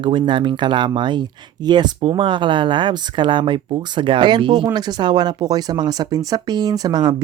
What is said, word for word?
gawin naming kalamay. Yes po mga kalalabs, kalamay po sa gabi. Ayan po kung nagsasawa na po kayo sa mga sapin-sapin, sa mga